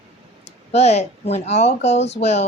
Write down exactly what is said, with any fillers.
But when all goes well